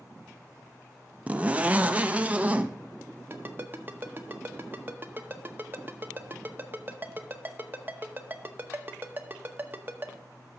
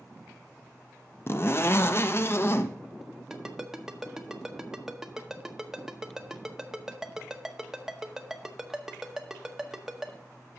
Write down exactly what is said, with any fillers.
(no speech)